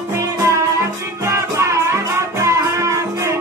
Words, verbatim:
(no speech)